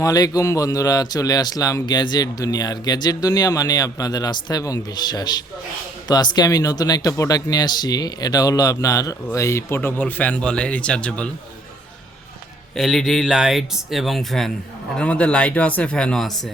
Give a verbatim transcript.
আসসালামাইকুম বন্ধুরা, চলে আসলাম গ্যাজেট দুনিয়ার। গ্যাজেট দুনিয়া মানে আপনাদের আস্থা এবং বিশ্বাস। তো আজকে আমি নতুন একটা প্রোডাক্ট নিয়ে আসছি। এটা হলো আপনার এই পোর্টেবল ফ্যান বলে, রিচার্জেবল এলইডি লাইটস এবং ফ্যান। এটার মধ্যে লাইটও আছে, ফ্যানও আছে।